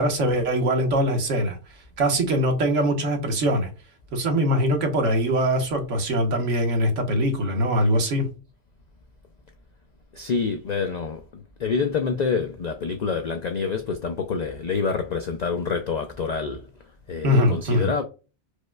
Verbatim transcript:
se vea igual en todas las escenas, casi que no tenga muchas expresiones. Entonces me imagino que por ahí va su actuación también en esta película, ¿no? Algo así. Sí, bueno, evidentemente la película de Blancanieves pues tampoco le, le iba a representar un reto actoral eh, Ujú, ujú. considerable.